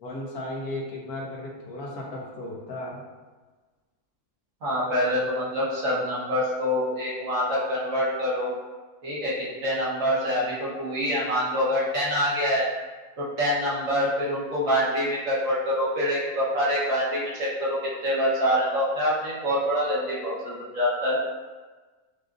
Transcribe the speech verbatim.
Once आएंगे एक एक बार करके, थोड़ा सा टफ तो होता है। हाँ, पहले तो मतलब सब नंबर्स को एक वहां तक कन्वर्ट करो। ठीक है, कितने नंबर्स है, अभी तो टू ही है, मान लो अगर टेन आ गया है तो टेन नंबर फिर उनको बाइनरी में कन्वर्ट करो, फिर एक हर एक बाइनरी में चेक करो कितने वर्ड्स आ रहे हैं, तो अपने आप नहीं बहुत बड़ा लेंदी प्रोसेस हो जाता है।